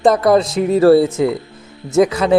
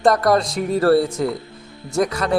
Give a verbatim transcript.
বৃত্তাকার সিঁড়ি রয়েছে যেখানে